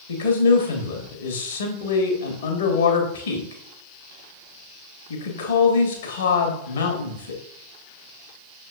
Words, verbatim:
Because Newfoundland is simply an underwater peak, you could call these cod mountain fish.